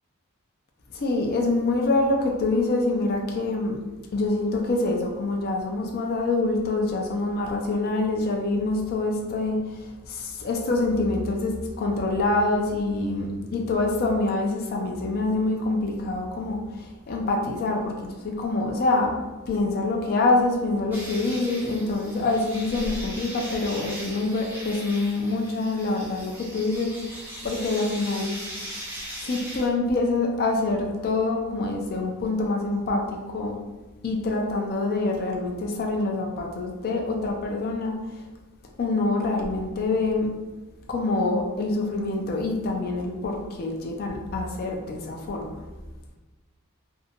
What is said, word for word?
Sí, es muy real lo que tú dices y mira que mm, yo siento que es eso, como ya somos más adultos, ya somos más racionales, ya vivimos todo este, estos sentimientos descontrolados y, y todo esto a mí a veces también se me hace muy complicado como empatizar porque yo soy como, o sea, piensa lo que haces, piensa lo que dices, entonces a veces sí se me complica, pero es muy, es muy mucha la verdad lo que tú dices, porque al final si tú empiezas a hacer todo como desde un punto más empático y tratando de realmente estar en los zapatos de otra persona, uno realmente ve como el sufrimiento y también el por qué llegan a ser de esa forma.